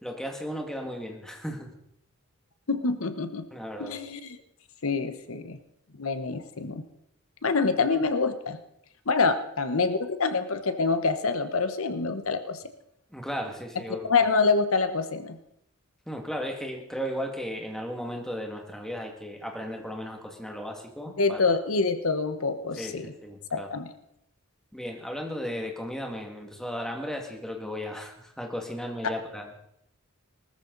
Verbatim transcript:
lo que hace uno queda muy bien, la verdad. Sí, sí, buenísimo. Bueno, a mí también me gusta. Bueno, a- me gusta también porque tengo que hacerlo, pero sí, me gusta la cocina. Claro, sí, ¿A sí, qué obvio. mujer no le gusta la cocina? No, claro, es que creo igual que en algún momento de nuestras vidas hay que aprender por lo menos a cocinar lo básico De para... todo, y de todo un poco, Sí, sí, sí, sí, claro. exactamente. Bien, hablando de, de comida me, me empezó a dar hambre, así que creo que voy a, a cocinarme ya para,